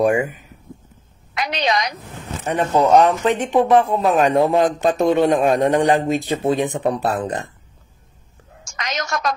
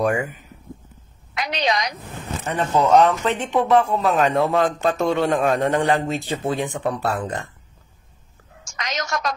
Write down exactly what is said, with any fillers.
Ano yan? Ano po, um, pwede po ba ako mga, ano, magpaturo ng, ano, ng language nyo po yan sa Pampanga? Ah, yung Kapampangan.